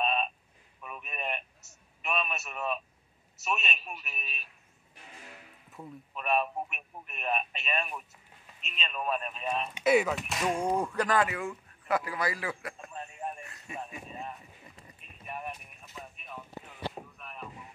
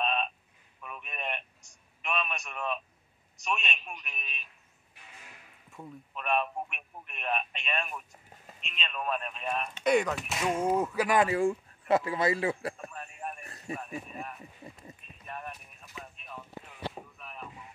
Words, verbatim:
ဘယ်လိုပြည့်ပြောရမဆိုတော့စိုးရိမ်မှုတွေဖုန်းဟိုဒါပူပင်မှုတွေကအရန်ကိုညင်ညင်လုံးပါတယ်ဗျာအေးပါဒိုကနာနေဦးဒီကမိုင်းလို့အမှန်လေးကလည်းရှိပါလေဗျာဒီကြားကနေအမှန်ဖြစ်အောင်ပြောလို့စူးစမ်းရအောင်